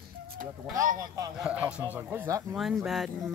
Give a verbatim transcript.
I was like, what's that? One bad